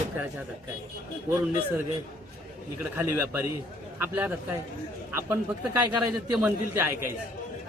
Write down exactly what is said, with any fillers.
शेतकऱ्याच्या हातात काय, वरून निसर्ग, इकडे खाली व्यापारी, आपल्या हातात काय. आपण फक्त काय करायचं ते म्हणतील ते ऐकायचं.